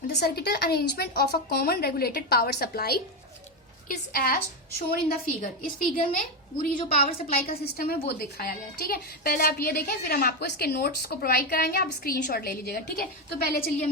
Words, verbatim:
The circuital arrangement of a common regulated power supply is as shown in the figure. इस figure में पूरी जो power supply का system है वो दिखाया गया है, ठीक है। पहले आप ये देखें, फिर हम आपको इसके नोट्स को प्रोवाइड कराएंगे, आप स्क्रीनशॉट ले लीजिएगा, ठीक है। तो पहले चलिए